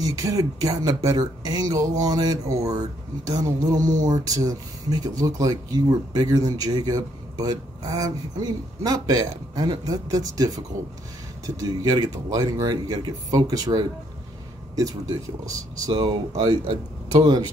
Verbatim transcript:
you could have gotten a better angle on it or done a little more to make it look like you were bigger than Jacob. But, uh, I mean, not bad. I know that, that's difficult to do. You got to get the lighting right. You got to get focus right. It's ridiculous. So I, I totally understand.